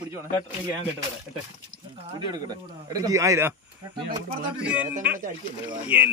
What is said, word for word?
പിടിച്ചോണം.